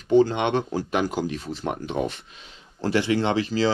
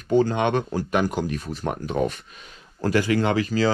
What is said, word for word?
Boden habe und dann kommen die Fußmatten drauf. Und deswegen habe ich mir